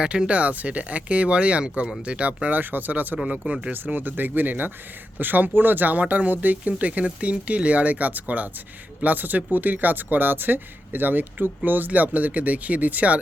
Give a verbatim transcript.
প্যাটার্নটা আছে এটা একেবারেই আনকমন, যেটা আপনারা সচরাচর অন্য কোনো ড্রেসের মধ্যে দেখবেনই না। তো সম্পূর্ণ জামাটার মধ্যেই কিন্তু এখানে তিনটি লেয়ারে কাজ করা আছে, প্লাস হচ্ছে পুঁতির কাজ করা আছে। এই যে আমি একটু ক্লোজলি আপনাদেরকে দেখিয়ে দিচ্ছি। আর